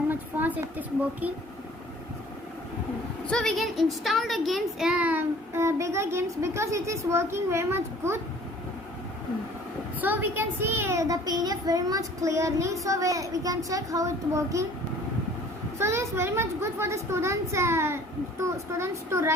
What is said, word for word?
how much fast it is working. So we can install the games, uh, uh, bigger games, because it is working very much good. So we can see uh, the P D F very much clearly. So we, we can check how it's working. So this is very much good for the students uh, to students to write.